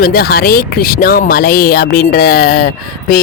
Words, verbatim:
வந்து ஹரே கிருஷ்ணா மலை அப்படின்ற